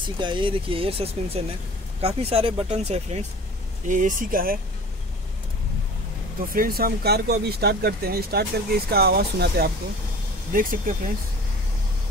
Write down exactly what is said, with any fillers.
AC का ये देखिए एयर सस्पेंशन है, काफ़ी सारे बटन्स है फ्रेंड्स, ये एसी का है। तो फ्रेंड्स हम कार को अभी स्टार्ट करते हैं, स्टार्ट करके इसका आवाज़ सुनाते हैं आपको, देख सकते हैं फ्रेंड्स।